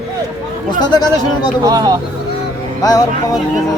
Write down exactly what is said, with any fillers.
ওস্তাদের কাছে শুনুন কত বলছে ভাই, ওর কমা দিতেছে